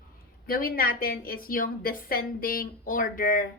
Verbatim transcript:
gawin natin is yung descending order